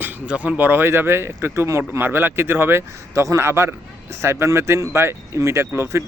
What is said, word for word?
যখন বড় হয়ে যাবে একটু একটু মার্বেল আকৃতির হবে তখন আবার সাইপারমেথ্রিন বা ইমিডাক্লোপিড